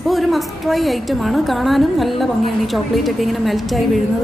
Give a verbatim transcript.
അപ്പോൾ ഒരു must try ഐറ്റമാണ്. കാണാനും നല്ല ഭംഗിയാണ് ഈ ചോക്ലേറ്റ് ഒക്കെ ഇങ്ങനെ മെൽറ്റായി വീഴുന്നത്.